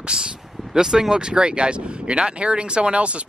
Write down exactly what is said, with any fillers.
This thing looks great, guys. You're not inheriting someone else's